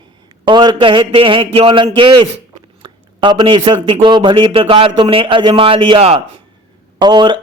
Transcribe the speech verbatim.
और कहते हैं, क्यों लंकेश, अपनी शक्ति को भली प्रकार तुमने आजमा लिया और